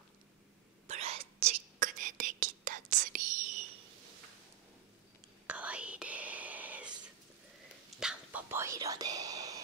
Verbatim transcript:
プラスチックでできたツリー、かわいいです。タンポポ色です。